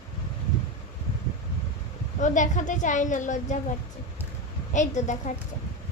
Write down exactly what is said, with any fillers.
ও দেখাতে চায় না, লজ্জা পাচ্ছে। এই তো দেখাচ্ছে।